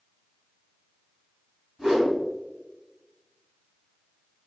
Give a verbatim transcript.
(no speech)